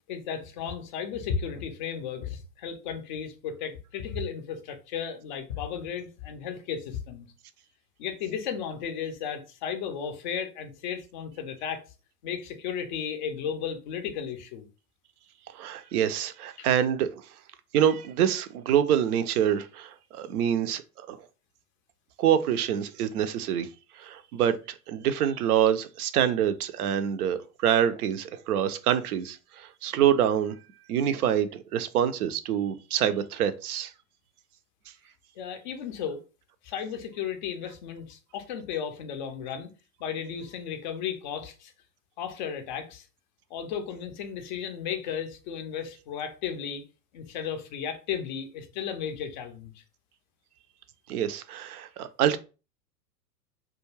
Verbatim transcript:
is that strong cybersecurity frameworks help countries protect critical infrastructure like power grids and healthcare systems. Yet the disadvantage is that cyber warfare and state sponsored attacks make security a global political issue. Yes, and you know, this global nature uh, means cooperation is necessary, but different laws, standards, and uh, priorities across countries slow down unified responses to cyber threats. Uh, even so, cybersecurity investments often pay off in the long run by reducing recovery costs after attacks, although convincing decision makers to invest proactively instead of reactively is still a major challenge. Yes, uh,